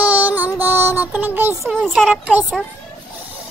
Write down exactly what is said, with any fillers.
and then ito na guys, sarap guys oh.